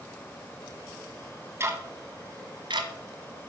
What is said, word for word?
(no speech)